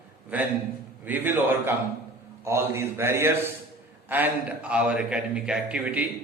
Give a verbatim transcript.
when we will overcome all these barriers and our academic activity